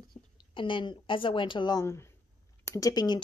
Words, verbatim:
And then as I went along, dipping into